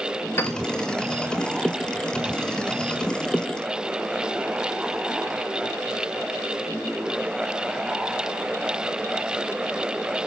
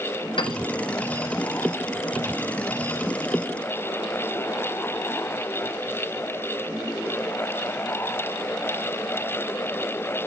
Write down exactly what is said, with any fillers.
(no speech)